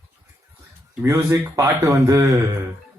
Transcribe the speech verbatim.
music பாட்டு வந்து